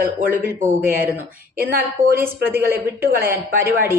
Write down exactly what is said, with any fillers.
ഒളിവിൽ പോവുകയായിരുന്നു. എന്നാൽ പോലീസ് പ്രതികളെ വിട്ടുകളയാൻ പരിപാടി